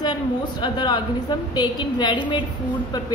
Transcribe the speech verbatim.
and most other organisms take in ready-made food